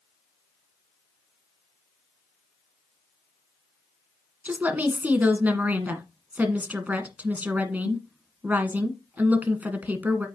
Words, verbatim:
Just let me see those memoranda, said Mister Brett to Mister Redmain, rising and looking for the paper where